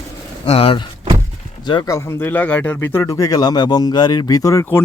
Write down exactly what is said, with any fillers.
আর যাই হোক আলহামদুলিল্লাহ গাড়িটার ভিতরে ঢুকে গেলাম এবং গাড়ির ভিতরের কোণ